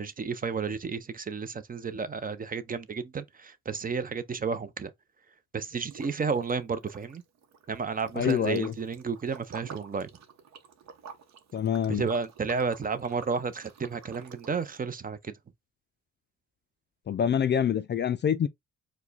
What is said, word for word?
جي تي اي خمسة ولا جي تي اي ستة اللي لسه هتنزل، لا دي حاجات جامده جدا، بس هي الحاجات دي شبههم كده. بس جي تي اي فيها اونلاين برضو فاهمني، انما العاب مثلا ايوه زي ايوه الدرينج وكده ما فيهاش اونلاين. تمام. بتبقى انت لعبه تلعبها مره واحده تختمها كلام من ده خلص على كده. طب بأمانة جامد الحاجة، انا فايتني